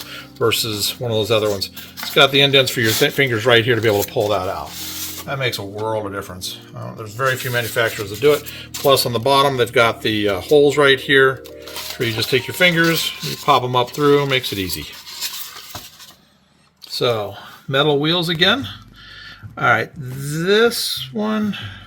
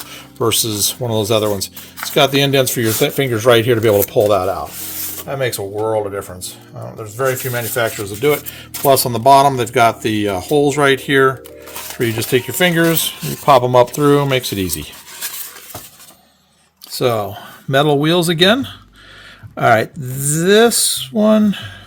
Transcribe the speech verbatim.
versus one of those other ones. It's got the indents for your th fingers right here to be able to pull that out. That makes a world of difference. Uh, there's very few manufacturers that do it. Plus on the bottom, they've got the uh, holes right here where you just take your fingers, you pop them up through, makes it easy. So, metal wheels again. All right, this one,